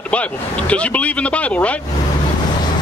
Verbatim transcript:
the Bible, because you believe in the Bible, right?